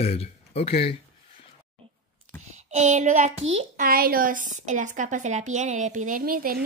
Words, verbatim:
Okay. Eh, luego aquí hay los, las capas de la piel, el epidermis, del